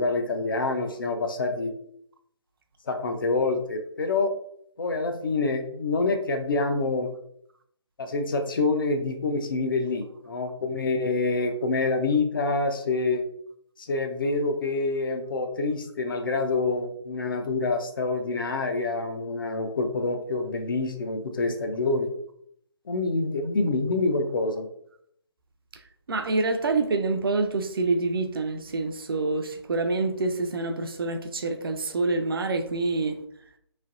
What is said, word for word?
dall'italiano, siamo passati sa quante volte, però poi alla fine non è che abbiamo la sensazione di come si vive lì, no? Come com'è la vita, se, se è vero che è un po' triste malgrado una natura straordinaria, una, un colpo d'occhio bellissimo in tutte le stagioni. Dimmi, dimmi, dimmi qualcosa. Ma in realtà dipende un po' dal tuo stile di vita, nel senso, sicuramente se sei una persona che cerca il sole e il mare, qui